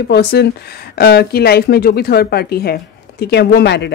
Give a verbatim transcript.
Person की life में जो भी थर्ड पार्टी है, ठीक है, वो मैरिड है।